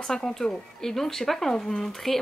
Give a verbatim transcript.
cinquante euros. Et donc je sais pas comment vous montrer.